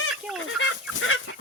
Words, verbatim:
Cute.